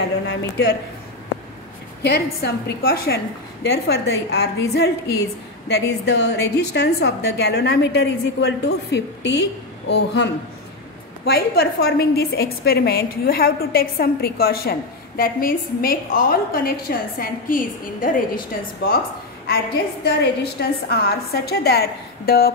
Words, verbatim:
galvanometer. Here some precaution. Therefore, the our result is, that is the resistance of the galvanometer is equal to fifty ohm. While performing this experiment, you have to take some precaution. That means make all connections and keys in the resistance box. Adjust the resistance R such that the